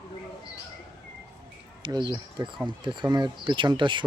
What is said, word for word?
এই যে পেখম পেখমের পেছনটা